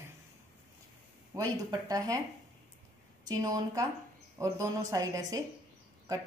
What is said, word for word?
वही दुपट्टा है चिनोन का और दोनों साइड ऐसे